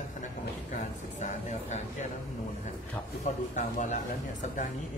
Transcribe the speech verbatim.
คณะกรรมการศึกษาแนวทางแก้รัฐธรรมนูญนะครับคือพอดูตามวาระแล้วเนี่ยสัปดาห์นี้